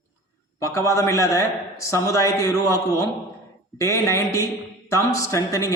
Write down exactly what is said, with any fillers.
பக்கவாதம் இல்லாத சமுதாயத்தை உருவாக்குவோம். டே நைன்டி தம் ஸ்ட்ரென்தனிங்